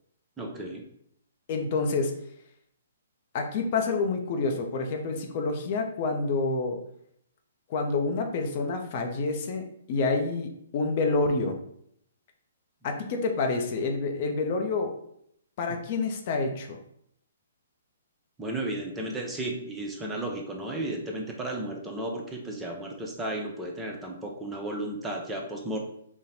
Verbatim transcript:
Ok. Entonces, aquí pasa algo muy curioso. Por ejemplo, en psicología, cuando, cuando una persona fallece y hay un velorio, ¿a ti qué te parece? ¿El, ve- el velorio para quién está hecho? Bueno, evidentemente sí, y suena lógico, ¿no? Evidentemente para el muerto no, porque pues ya muerto está y no puede tener tampoco una voluntad ya post